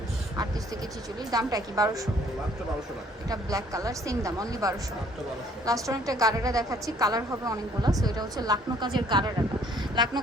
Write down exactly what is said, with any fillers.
আটত্রিশ থেকে ছেচল্লিশ, দামটা কি বারোশো? এটা ব্ল্যাক কালার, সেম দাম, অনলি বারোশো। লাস্ট অনেকটা গাড়ারা দেখাচ্ছি, কালার হবে অনেকগুলো। সো এটা হচ্ছে লাকনো কাজের গাড়ারাটা। লাকনো